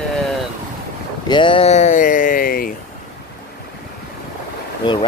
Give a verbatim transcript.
Yay!